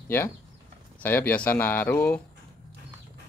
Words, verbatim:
ya. Saya biasa naruh